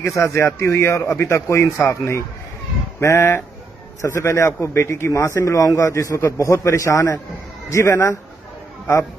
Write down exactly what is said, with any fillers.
के साथ ज्यादती हुई है और अभी तक कोई इंसाफ नहीं। मैं सबसे पहले आपको बेटी की मां से मिलवाऊंगा जो इस वक्त बहुत परेशान है। जी बहना, आप